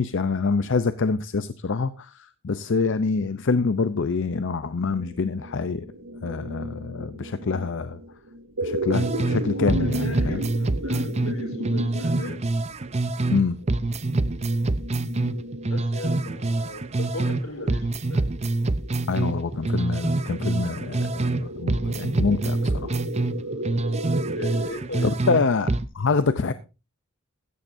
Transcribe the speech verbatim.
مش يعني انا مش عايز اتكلم في السياسه بصراحه، بس يعني الفيلم برضو ايه نوعا ما مش بين الحقائق آه، بشكلها بشكلها بشكل كامل يعني فاهم؟ مم. ايوه هو كان فيلم كان فيلم آه، يعني ممتع بصراحه. طب انت هاخدك في حته